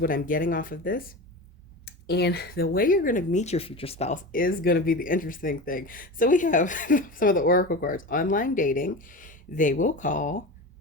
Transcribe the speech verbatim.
what I'm getting off of this. And the way you're going to meet your future spouse is going to be the interesting thing. So we have some of the oracle cards. Online dating, they will call,